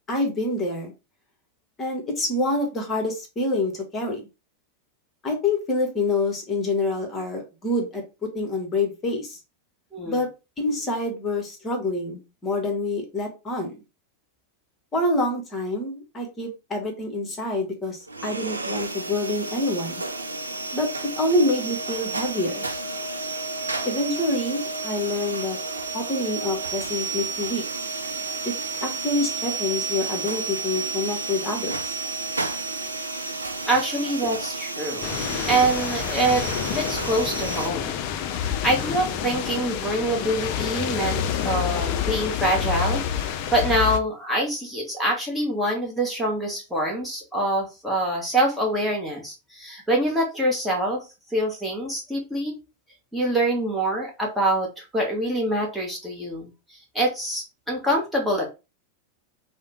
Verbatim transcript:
I've been there, and it's one of the hardest feelings to carry. I think Filipinos in general are good at putting on brave face, Hmm. but inside we're struggling more than we let on. For a long time, I keep everything inside because I didn't want to burden anyone, but it only made me feel heavier. Eventually, I learned that opening up doesn't make you weak. It actually strengthens your ability to connect with others. Actually, that's true. And it hits close to home. I grew up thinking vulnerability meant uh, being fragile, but now I see it's actually one of the strongest forms of uh, self awareness. When you let yourself feel things deeply, you learn more about what really matters to you. It's uncomfortable